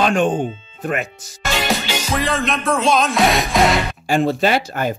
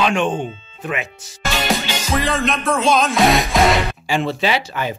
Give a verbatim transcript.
Mono threat. We are number one. And with that, I have